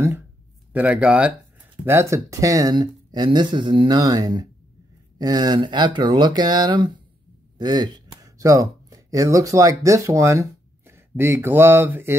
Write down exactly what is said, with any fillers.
that I got. That's a ten, and this is a nine. And after looking at them, this. So it looks like this one, the glove is